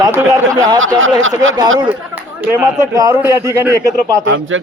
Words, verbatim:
साधूगार तुम्ही आहात, त्यामुळे हे सगळं गारुड, प्रेमाचं गारुड या ठिकाणी एकत्र पाहतो.